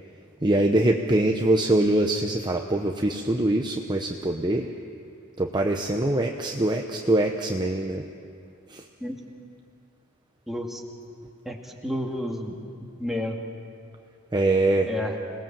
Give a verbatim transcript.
E aí de repente você olhou assim, você fala, pô, eu fiz tudo isso com esse poder? Tô parecendo o X do X do X-Men, né? Plus, X Plus Man. É, é.